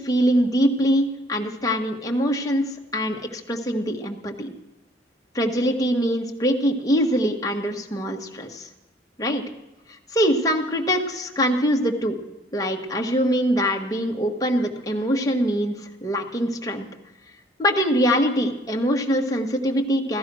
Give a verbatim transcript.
feeling deeply, understanding emotions, and expressing the empathy. Fragility means breaking easily under small stress, right? See, some critics confuse the two, like assuming that being open with emotion means lacking strength. But in reality, emotional sensitivity can